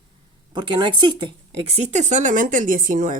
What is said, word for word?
porque no existe, existe solamente el diecinueve.